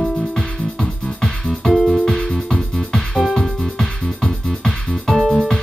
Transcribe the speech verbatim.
(no speech)